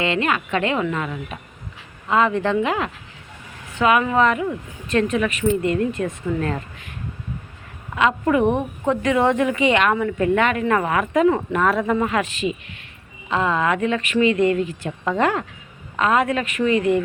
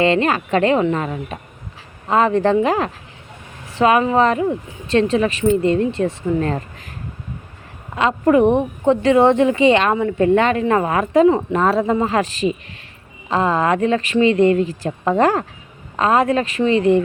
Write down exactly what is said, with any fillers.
అని అక్కడే ఉన్నారంట. ఆ విధంగా స్వామివారు చెంచులక్ష్మీదేవిని చేసుకున్నారు. అప్పుడు కొద్ది రోజులకి ఆమెను పెళ్ళాడిన వార్తను నారద మహర్షి ఆ ఆదిలక్ష్మీదేవికి చెప్పగా ఆదిలక్ష్మీదేవి